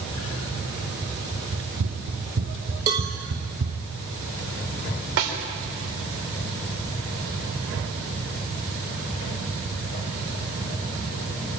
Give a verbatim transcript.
(no speech)